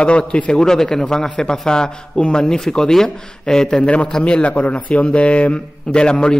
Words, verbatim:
Estoy seguro de que nos van a hacer pasar un magnífico día. Eh, tendremos también la coronación de, de las molinas